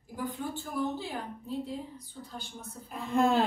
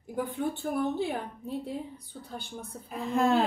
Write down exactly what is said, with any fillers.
Überflutung oldu ya. Neydi? Su taşması falan.